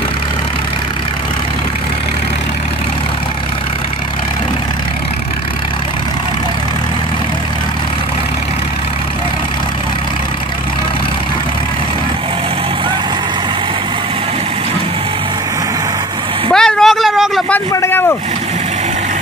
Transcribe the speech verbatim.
बस रोक लो रोक लो, बंद पड़ गया वो।